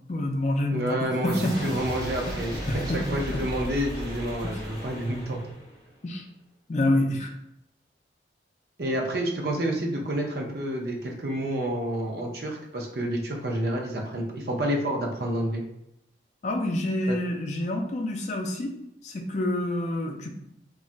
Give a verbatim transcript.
Manger le ouais, temps. Moi aussi, je vais manger après. À chaque fois que je demandais, je disais non, je ne veux pas du temps. Ben oui. Et après, je te conseille aussi de connaître un peu des, quelques mots en, en turc, parce que les Turcs, en général, ils apprennent, ils font pas l'effort d'apprendre l'anglais. Ah oui, Ouais. j'ai j'ai entendu ça aussi. C'est que tu